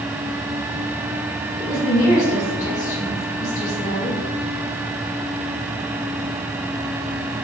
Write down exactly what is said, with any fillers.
It was the merest of suggestions, Mister Snowy.